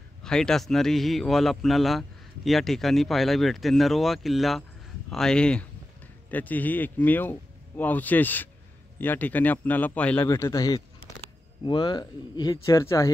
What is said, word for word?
Height असणारी ही wall आपणाला या ठिकाणी पाहायला भेटते। नरोवा किल्ला आहे त्याची ही एकमेव अवशेष या ठिकाणी आपणाला पाहायला भेटत आहेत व हे चर्च आहे।